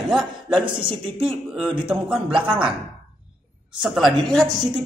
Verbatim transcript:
lalu C C T V e, ditemukan belakangan. Setelah dilihat C C T V